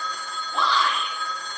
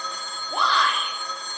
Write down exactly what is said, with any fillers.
Why?